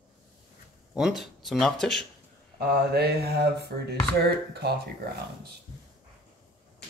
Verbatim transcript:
Und zum Nachtisch? Uh, they have for dessert coffee grounds.